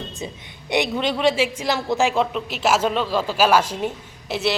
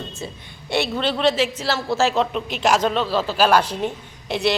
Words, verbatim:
হচ্ছে। এই ঘুরে ঘুরে দেখছিলাম কোথায় কটটুকি কাজ হলো, গতকাল আসেনি। এই যে